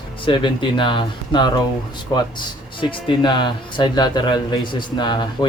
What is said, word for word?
seventy na narrow squats, sixty na side lateral raises na